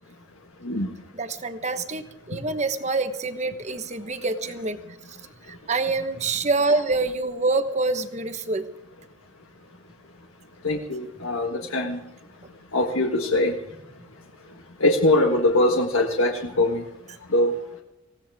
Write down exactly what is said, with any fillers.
That's fantastic. Even a small exhibit is a big achievement. I am sure uh, your work was beautiful. Thank you. Uh, that's kind of you to say. It's more about the personal satisfaction for me, though.